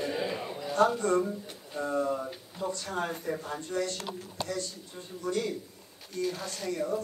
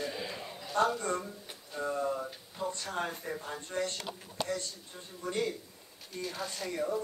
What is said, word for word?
방금 어, 독창할 때 반주해 주신 분이 이 학생의